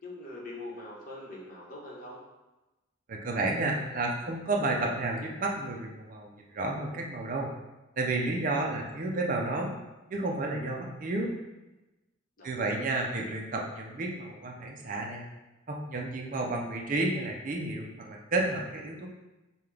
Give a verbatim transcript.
giúp người bị mù màu phân biệt màu tốt hơn không? Về cơ bản nha, là không có bài tập nào giúp bắt người bị mù màu nhìn rõ hơn các màu đâu. Tại vì lý do là thiếu tế bào nó, chứ không phải là do mắt yếu. Tuy Đồng vậy ý. nha, việc luyện tập nhận biết màu qua phản xạ nè, hoặc nhận diện màu bằng vị trí hay là ký hiệu hoặc là kết hợp các yếu tố